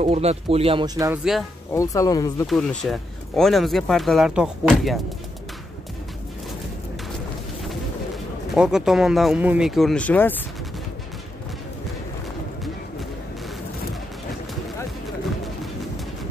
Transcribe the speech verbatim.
O'rnatib qo'yilgan mashinamizga old salonimizning ko'rinishi. Oynamizga pardalar toqib qo'yilgan. Orqa tomondan umumiy ko'rinishimiz.